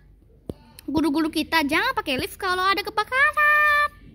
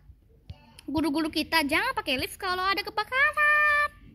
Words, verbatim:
Guru-guru kita jangan pakai lift kalau ada kebakaran.